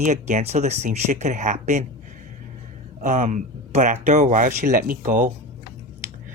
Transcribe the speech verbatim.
again so the same shit could happen. Um, but after a while, she let me go.